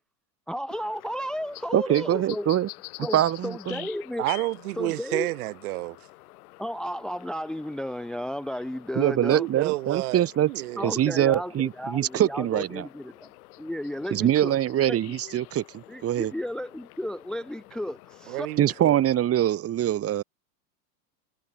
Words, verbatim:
Hold on, hold on. So, Okay, go so, ahead. so, Go ahead. I'm so, following. so Go ahead. David, I don't think so we're David. saying that though. Oh, I, I'm not even done, y'all. I'm not even Yeah, done. but let You let him, know let him what? finish. Let's Yeah. because he's Okay, uh okay, he he's okay. Y'all cooking go right ahead now. and get it out. Yeah, yeah. Let His me meal cook. ain't Let, ready. He's still cooking. Go ahead. yeah, let me cook. Let me cook. What So, are you Just pouring in a little a little uh